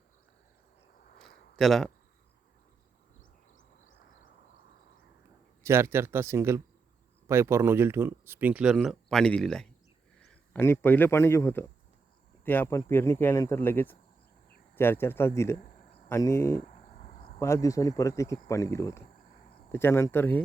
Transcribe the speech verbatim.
त्याला चार चार तास सिंगल पाईपवर नोजल ठेवून स्प्रिंकलरनं पाणी दिलेलं आहे. आणि पहिलं पाणी जे होतं ते आपण पेरणी केल्यानंतर लगेच चार चार तास दिलं आणि पाच दिवसांनी परत एक एक पाणी दिलं होतं. त्याच्यानंतर हे